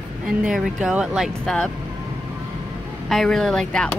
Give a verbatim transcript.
And there we go, it lights up. I really like that one.